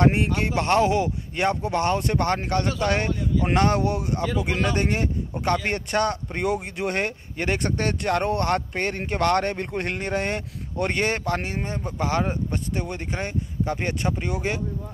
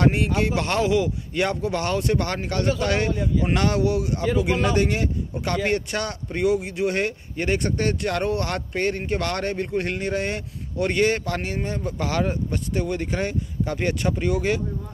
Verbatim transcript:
पानी की बहाव हो, ये आपको बहाव से बाहर निकाल सकता है और ना वो आपको गिरने देंगे। और काफी अच्छा प्रयोग जो है ये देख सकते हैं, चारों हाथ पैर इनके बाहर है, बिल्कुल हिल नहीं रहे हैं और ये पानी में बाहर बचते हुए दिख रहे हैं। काफी अच्छा प्रयोग है।